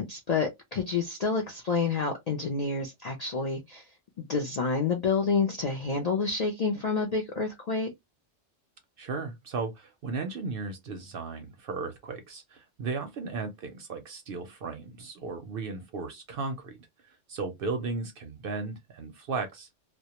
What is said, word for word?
But could you still explain how engineers actually design the buildings to handle the shaking from a big earthquake? Sure. So when engineers design for earthquakes, they often add things like steel frames or reinforced concrete so buildings can bend and flex